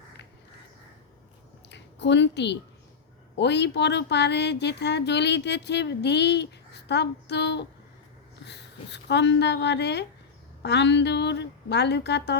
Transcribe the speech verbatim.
কুন্তী, ওই পরপারে যেথা জ্বলিতেছে দি স্তব্ধ স্কন্দাবারে পাণ্ডুর বালুকা